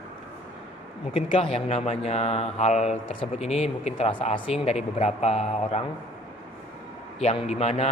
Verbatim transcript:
Mungkinkah yang namanya hal tersebut ini mungkin terasa asing dari beberapa orang, yang dimana